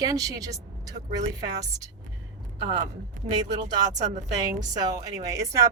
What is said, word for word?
again, she just took really fast, um, made little dots on the thing. So anyway, it's not